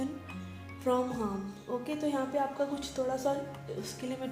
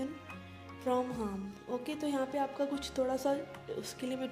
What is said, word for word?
From harm. Okay, तो यहाँ पे आपका कुछ थोड़ा सा उसके लिए मैं